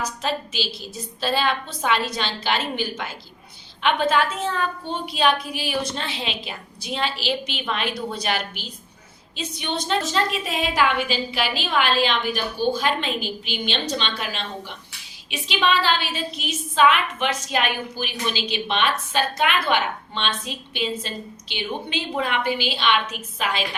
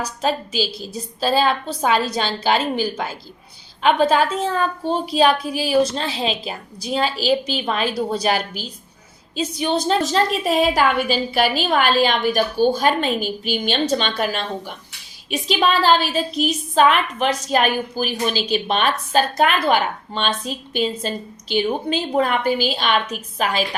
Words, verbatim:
Last तक देखें, जिस तरह आपको सारी जानकारी मिल पाएगी। अब बताते हैं आपको कि आखिर ये योजना है क्या। जी हाँ, ए पी वाई दो हज़ार बीस। इस योजना योजना के तहत आवेदन करने वाले आवेदक को हर महीने प्रीमियम जमा करना होगा। इसके बाद आवेदक की साठ वर्ष की आयु पूरी होने के बाद सरकार द्वारा मासिक पेंशन के रूप में बुढ़ापे में आर्थिक सहायता